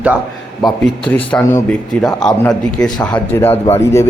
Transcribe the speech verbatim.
বা পিতৃস্থানীয় ব্যক্তিরা আপনার দিকে সাহায্যের হাত বাড়িয়ে দেবে।